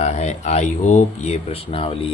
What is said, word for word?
है। I hope ये प्रश्नावली